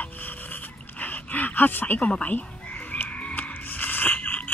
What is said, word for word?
Hết sảy còn bà Bảy.